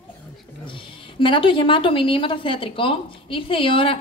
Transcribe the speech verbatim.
Μετά το γεμάτο μηνύματα θεατρικό, ήρθε η ώρα